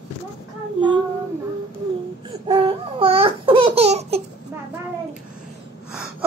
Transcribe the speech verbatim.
Macarona. Baba lên.